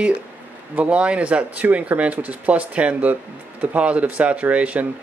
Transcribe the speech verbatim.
The line is at two increments, which is plus ten, the, the positive saturation.